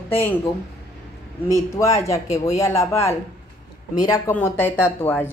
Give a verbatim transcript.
Tengo mi toalla que voy a lavar. Mira cómo está esta toalla.